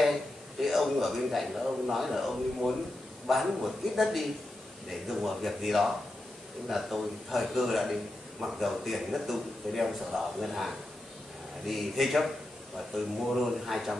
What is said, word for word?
Cái ông ở bên cạnh đó, ông nói là ông muốn bán một ít đất đi để dùng vào việc gì đó. Tức là tôi thời cơ đã đến, mặc dầu tiền rất túng, tôi đem sổ đỏ ngân hàng đi thế chấp và tôi mua luôn hai trăm